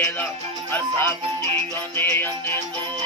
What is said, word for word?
ਦਾ ਹਰ ਸਾਬ ਜੀ ਆਉਂਦੇ ਆਂਦੇ ਦੋ